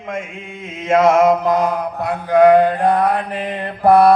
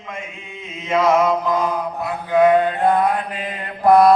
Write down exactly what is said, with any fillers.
મૈયા માં પાંગડા ને પા